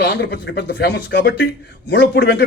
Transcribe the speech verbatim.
ఆంధ్రప్రదేశ్ పెద్ద ఫేమస్ కాబట్టి ముళ్ళపూడి వెంకట